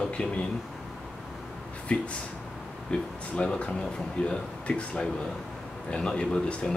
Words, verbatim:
came in, fits with saliva coming out from here, thick saliva, and not able to stand up.